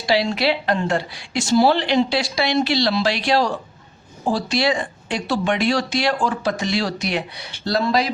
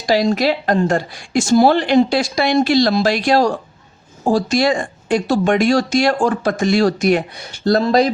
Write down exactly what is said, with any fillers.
Intestine के अंदर। Small intestine की लंबाई क्या होती है, एक तो बड़ी होती है और पतली होती है। लंबाई